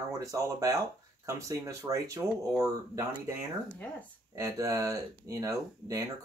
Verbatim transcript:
what it's all about, come see Miss Rachel or Donnie Danner. Yes. At, uh, you know, Danner